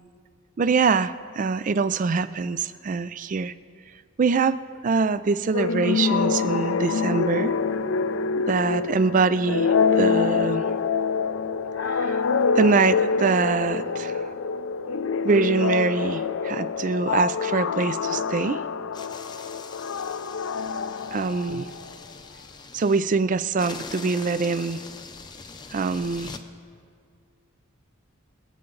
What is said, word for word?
But yeah, uh, it also happens uh, here. We have uh, these celebrations in December that embody the the night that Virgin Mary had to ask for a place to stay. Um, so we sing a song to be let in um,